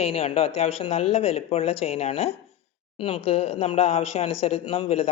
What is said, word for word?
Chain കണ്ടോ, അത്യാവശ്യം നല്ല വലുപ്പമുള്ള ചെയിനാണ്. നമുക്ക് നമ്മുടെ ആവശ്യാനുസരണം വലുതാക്കാം.